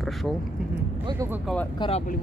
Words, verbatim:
прошел. Ой, какой корабль.